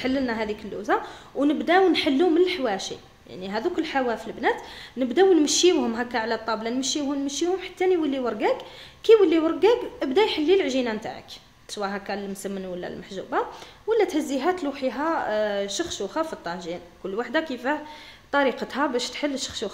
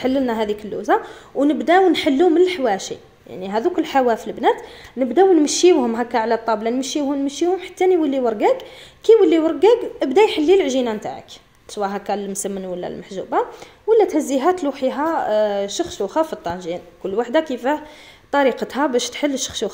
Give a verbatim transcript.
حللنا هذيك اللوزه ونبداو نحلو من الحواشي. يعني هذوك الحواف البنات نبداو نمشيوهم هكا على الطابله، نمشيوهم نمشيوهم حتى يولي ورقاق. كي يولي ورقاق ابدا يحلي العجينه نتاعك، سواء هكا المسمن ولا المحجوبه، ولا تهزيها تلوحيها شخشوخه في الطاجين. كل وحده كيفاه طريقتها باش تحل الشخشوخه.